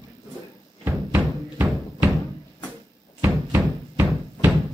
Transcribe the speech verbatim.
(no speech)